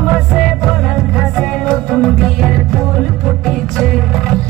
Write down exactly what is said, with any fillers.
মাসে পরান ঘাসে নতুন বিয়ের ফুল ফুটিছে।